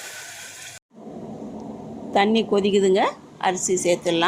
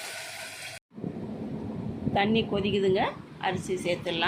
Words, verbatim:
தண்ணி கொதிக்குதுங்க, அரிசி சேர்த்துடலாம்.